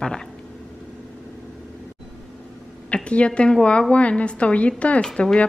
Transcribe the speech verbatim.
para. Aquí ya tengo agua en esta ollita. Este voy a